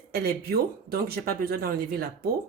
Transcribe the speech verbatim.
Elle est bio, donc j'ai pas besoin d'enlever la peau.